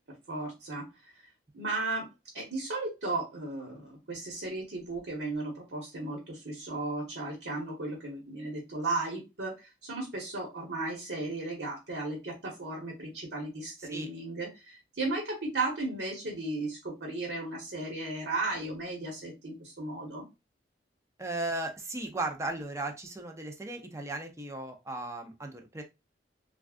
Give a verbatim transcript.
Per forza. Ma, ehm, di solito, uhm, queste serie TV che vengono proposte molto sui social, che hanno quello che v viene detto l'hype, sono spesso ormai serie legate alle piattaforme principali di Sì. streaming. Ti è mai capitato invece di scoprire una serie Rai o Mediaset in questo modo? Uhm, sì, guarda, allora ci sono delle serie italiane che io, uhm, adoro. Pre